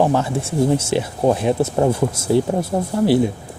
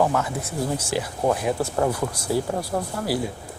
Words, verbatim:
tomar decisões certas, corretas para você e para sua família.